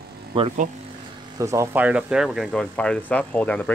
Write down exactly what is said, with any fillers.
vertical. So it's all fired up there. We're gonna go and fire this up, hold down the brake.